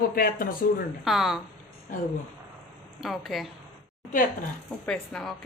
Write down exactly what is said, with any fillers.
ఉప్పేస్తున్నా చూడండి. అదిగో okay ఉప్పేస్తున్నా ఉప్పేస్తున్నా okay.